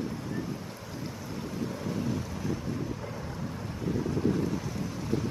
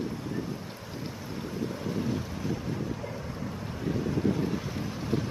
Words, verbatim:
(no speech)